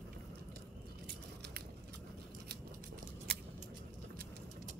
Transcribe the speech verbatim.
(no speech)